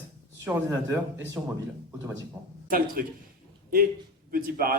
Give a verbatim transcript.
sur ordinateur et sur mobile automatiquement. C'est ça le truc. Et petit paramètre.